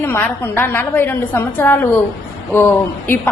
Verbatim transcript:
మారకుండా నలభై రెండు సంవత్సరాలు ఈ